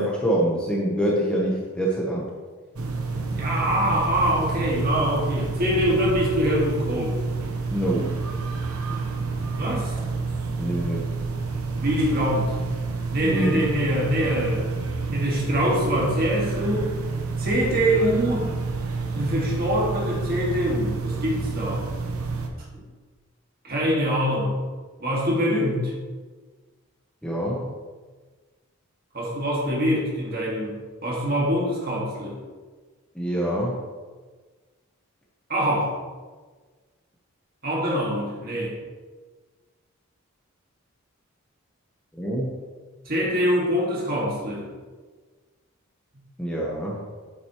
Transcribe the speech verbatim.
Verstorben, deswegen gehörte ich ja nicht derzeit an. Ja, ah, okay, ah, okay. Zehn Minuten nicht mehr herumgekommen. No. Was? Nee, nee. Wie überhaupt? Nee, nee, nee, nee, nee. In der Strauß war C S U, C D U, ein verstorbener C D U. Was gibt's da? Keine Ahnung. Warst du berühmt? Ja. Hast du was bewirkt in deinem... Warst du mal Bundeskanzler? Ja. Aha. Anderer? Nee. C D U-Bundeskanzler? Ja.